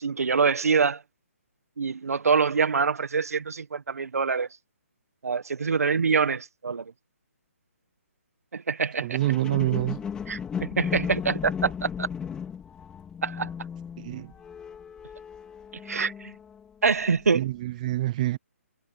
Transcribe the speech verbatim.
sin que yo lo decida. Y no todos los días me van a ofrecer ciento cincuenta mil dólares. Uh, ciento cincuenta mil millones de dólares. Sí, sí, sí, sí.